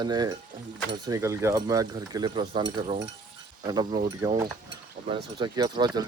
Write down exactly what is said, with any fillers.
मैंने घर से निकल गया, अब मैं घर के लिए प्रस्थान कर रहा हूँ एंड अब मैं उठ गया हूँ और मैंने सोचा कि यार थोड़ा जल्दी